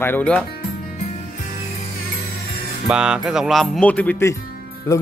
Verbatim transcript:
Vài đôi nữa. Và cái dòng loa Motivity